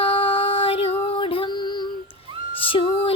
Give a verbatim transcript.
ആരൂഢം ശൂല